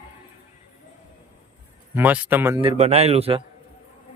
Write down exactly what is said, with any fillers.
મસ્ત મંદિર બનાવેલું છે.